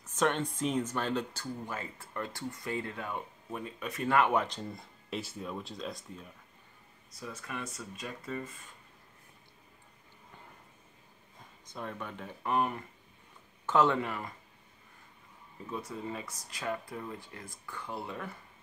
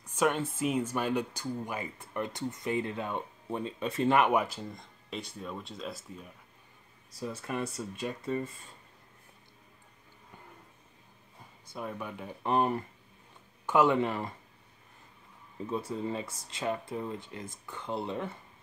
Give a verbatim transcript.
certain scenes might look too white or too faded out when it, if you're not watching H D R, which is S D R. So that's kind of subjective. Sorry about that. Um, color now. We go to the next chapter, which is color.